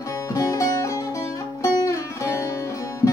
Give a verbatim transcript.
(no speech)